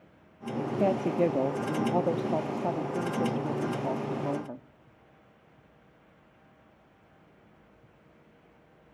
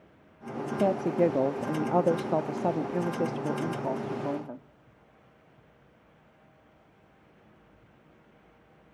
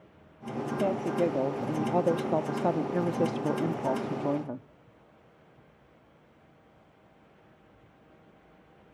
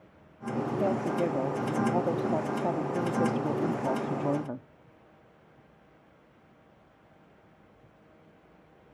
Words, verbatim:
Patsy giggled, and the others felt a sudden irresistible impulse to join her.